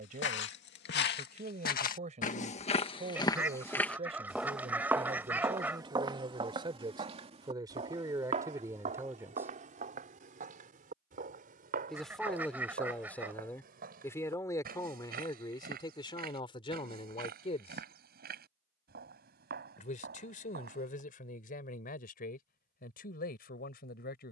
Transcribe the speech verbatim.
Jerry is peculiar in proportion to the whole vigorous expression given who have been chosen to reign over their subjects for their superior activity and intelligence. He's a fine-looking fellow, said another. If he had only a comb and hair grease, he'd take the shine off the gentlemen in white gibs. It was too soon for a visit from the examining magistrate, and too late for one from the director